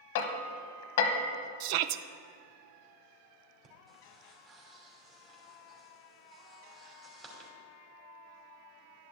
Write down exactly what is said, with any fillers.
Shit!